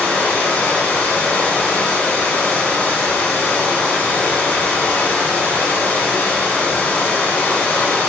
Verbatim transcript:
(no speech)